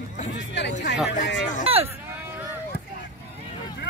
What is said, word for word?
Just gotta time it right.